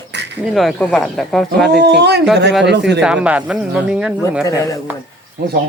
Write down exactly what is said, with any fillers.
มีร้อยกว่าบาทแต่เขาว่าได้ซื้อเขาว่าได้ซื้อสามบาทมันบ่มีเงินเหมือนกัน